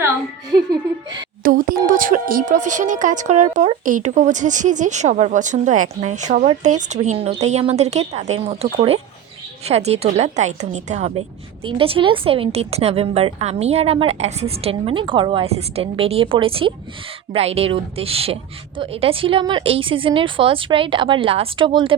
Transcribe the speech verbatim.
দু তিন বছর এই প্রফেশনে কাজ করার পর এইটুকু বুঝেছি যে সবার পছন্দ এক নয়, সবার টেস্ট ভিন্ন, তাই আমাদেরকে তাদের মতো করে সাজিয়ে তোলার দায়িত্ব নিতে হবে। দিনটা ছিল সেভেন্টিন্থ নভেম্বর। আমি আর আমার অ্যাসিস্ট্যান্ট মানে ঘরোয়া অ্যাসিস্ট্যান্ট বেরিয়ে পড়েছি ব্রাইডের উদ্দেশ্যে। তো এটা ছিল আমার এই সিজনের ফার্স্ট ব্রাইড, আবার লাস্টও বলতে